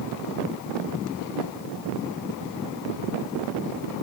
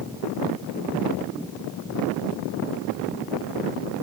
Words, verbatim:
(no speech)